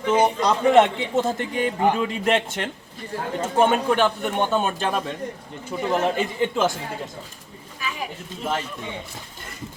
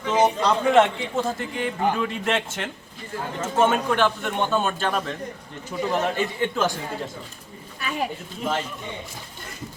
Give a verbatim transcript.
তো আপনারা কে কোথা থেকে ভিডিওটি দেখছেন একটু কমেন্ট করে আপনাদের মতামত জানাবেন যে ছোটবেলার এই একটু আসেন ঠিক আছে ভাই